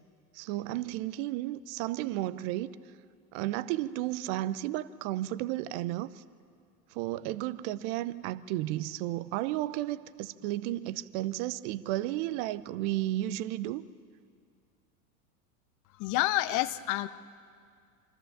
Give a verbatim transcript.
So I'm thinking something moderate, uh, nothing too fancy but comfortable enough for a good cafe and activities. So are you okay with splitting expenses equally like we usually do? Yeah, yes, I'm